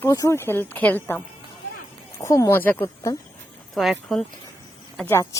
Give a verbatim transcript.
প্রচুর খেল খেলতাম খুব মজা করতাম। তো এখন যাচ্ছি